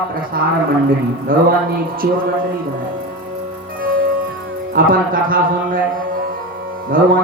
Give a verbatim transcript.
प्रसार मंडली भगवान ने एक चोर मंडली बनाई। अपन कथा सुन रहे भगवान